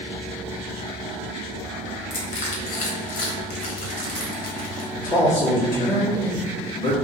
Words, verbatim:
Also,